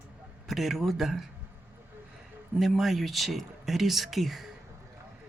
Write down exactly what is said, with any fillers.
природа, не маючи різких